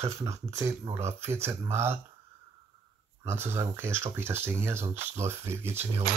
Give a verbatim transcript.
treffen nach dem zehnten oder vierzehnten Mal und dann zu sagen, okay, jetzt stoppe ich das Ding hier, sonst läuft, geht's in die Hose.